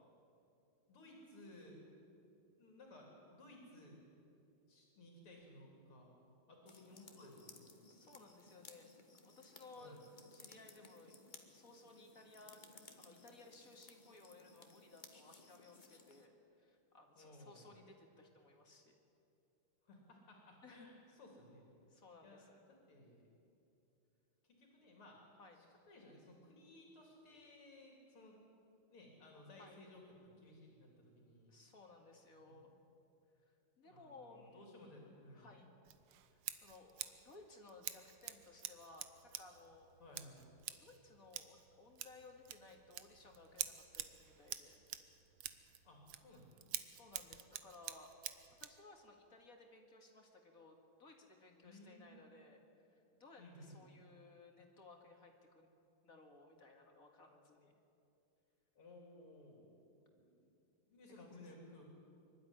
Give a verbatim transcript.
ドイツ、なんかドイツに行きたい人が圧倒的に多そうです。そうなんですよね。私の知り合いでも早々にイタリア、あのイタリアで終身雇用を得るのは無理だと諦めをつけて、あの早々に出てった人もいますし。そうですよね。そうなんです。だって結局ね、まあ、はい、仕方ないですよね。その国としてそのね、あの財政状況が厳しいになったときに、はい、そうなんですよ。でもどうしてもね、はい。そのドイツの弱点としては、なんかあの、はい、ドイツの音大を見てないとオーディションが受けなかったりするみたいで。あ、そうなんです。そうなんです。だから私はそのイタリアで勉強しましたけど、ドイツで勉強していないので、どうやってそういうネットワークに入っていくんだろうみたいなのが分からずに。おお。ですから